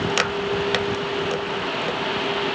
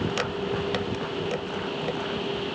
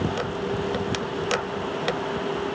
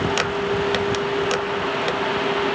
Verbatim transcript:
(no speech)